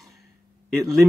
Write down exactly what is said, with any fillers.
It limits